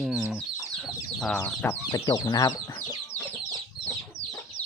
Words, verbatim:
กับกระจกนะครับ